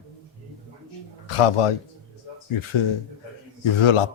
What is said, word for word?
travaille, il fait, il veut la